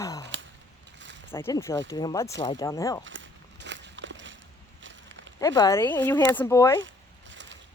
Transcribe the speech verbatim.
Because I didn't feel like doing a mudslide down the hill. Hey, buddy. Are you handsome boy?